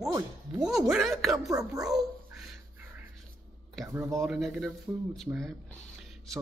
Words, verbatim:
Whoa, whoa, where'd that come from, bro? Got rid of all the negative foods, man.